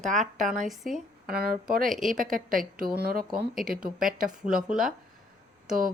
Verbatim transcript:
তা আটটা আনাইছি। আনানোর পরে এই প্যাকেটটা একটু অন্যরকম, এটা একটু পেটটা ফুলা ফুলা, তো